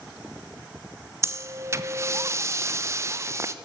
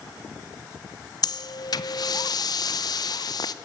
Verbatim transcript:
(no speech)